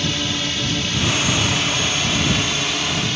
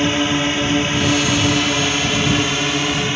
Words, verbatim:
(no speech)